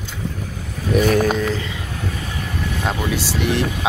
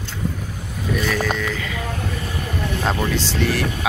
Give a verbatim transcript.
Eh, la police li